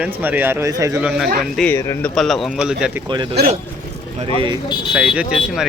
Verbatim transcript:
friends మరి అరవై సైజులో ఉన్నటువంటి రెండు పళ్ళ ఒంగోలు జాతి కోడెదూడ మరి సైజ్ వచ్చేసి మరి